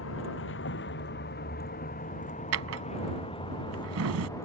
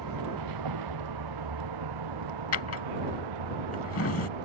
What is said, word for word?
(no speech)